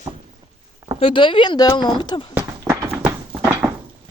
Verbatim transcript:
Де він? Де воно там?